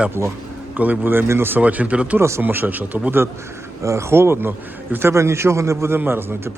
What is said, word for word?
тепло. Коли буде мінусова температура сумасшедша, то буде е, холодно і в тебе нічого не буде мерзнути.